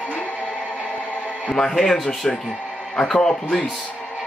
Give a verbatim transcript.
My hands are shaking. I call police.